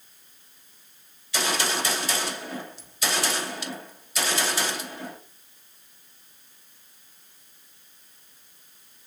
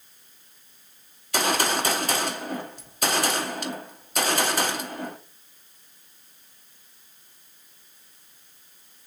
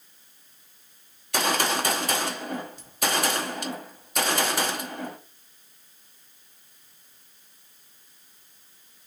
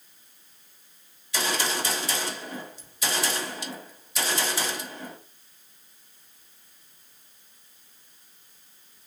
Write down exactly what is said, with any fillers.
(no speech)